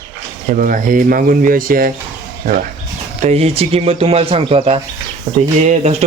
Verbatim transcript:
हे बघा, हे मागून बी अशी आहे. हे बघा, तर हिची किंमत तुम्हाला सांगतो आता. आता हे धष्ट